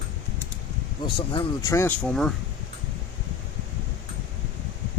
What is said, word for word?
Well, something happened to the transformer.